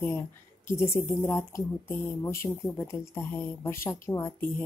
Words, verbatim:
सकते हैं कि जैसे दिन रात क्यों होते हैं, मौसम क्यों बदलता है, वर्षा क्यों आती है।